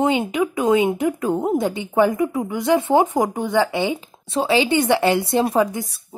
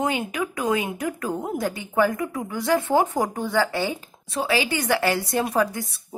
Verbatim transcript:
two into two into two, that equal to two twos are four, four twos are eight. So eight is the L C M for this